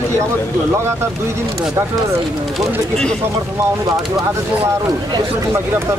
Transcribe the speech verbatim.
लगातार दुई दिन डाक्टर गोविन्द केसीको समर्थनमा आउनु भएको थियो। आज चाहिँ उहाँहरू तेस्रो दिनमा गिरफ्तार